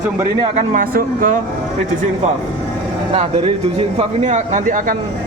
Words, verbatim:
Sumber ini akan masuk ke reducing valve. Nah, dari reducing valve ini nanti akan